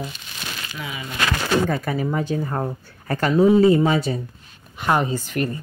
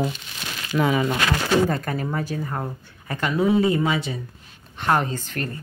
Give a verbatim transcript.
no, no, no. I think I can imagine how, I can only imagine how he's feeling.